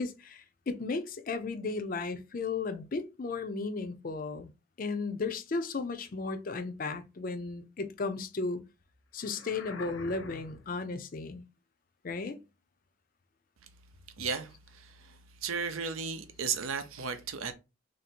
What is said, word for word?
Because it makes everyday life feel a bit more meaningful. And there's still so much more to unpack when it comes to sustainable living, honestly, right? Yeah, there really is a lot more to